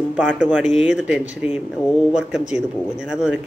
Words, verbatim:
പാട്ട് പാടി ഏത് ടെൻഷനെയും ഓവർകം ചെയ്തു പോകും. ഞാനത്